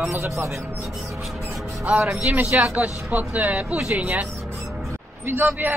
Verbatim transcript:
A może powiem. Dobra, widzimy się jakoś pod e, później, nie? Widzowie,